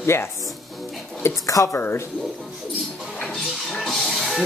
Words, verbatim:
Yes. It's covered.